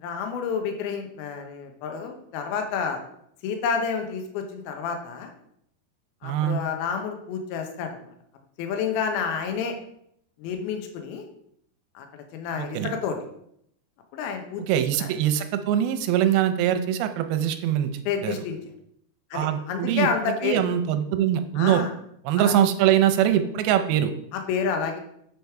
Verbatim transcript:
రాముడు విగ్రహం ఆహ్, తర్వాత సీతాదేవిని తీసుకొచ్చిన తర్వాత ఆ! అప్పుడు ఆ రాముడు పూజ చేస్తాడనమాట. శివలింగాన్ని ఆయనే నిర్మించుకుని అక్కడ చిన్న ఓకేనండి. ఇసకతోటి. అప్పుడు ఆయన పూజ ఓకే. ఇసుక చేసుకున్నాడు. ఇసకతోని శివలింగాన్ని తయారు చేసి అక్కడ ప్రతిష్ఠించారు. ప్రతిష్ఠించాడు. ఆ అది. గుడి అందుకే అంత ఇప్పటికి పేరు. అంత అద్భుతంగా ఆ! ఎన్నో వందల అలా సంవత్సరాలైనా సరే ఇప్పటికి ఆ పేరు. ఆ పేరు అలాగే.